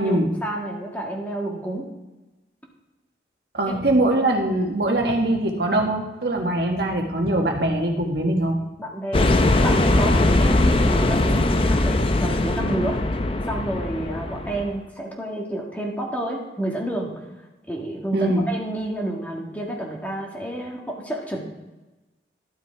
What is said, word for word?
Ừm. San này với cả em leo lục cúng. Ờ, thế mỗi lần mỗi lần em đi thì có đông không? Tức là ngoài em ra thì có nhiều bạn bè đi cùng với mình không? Bạn bè bạn bè có cùng tầm bốn năm đứa, xong rồi à, bọn em sẽ thuê kiểu thêm porter ấy, người dẫn đường để hướng dẫn bọn Ừm. em đi theo đường nào đường kia, với cả người ta sẽ hỗ trợ chuẩn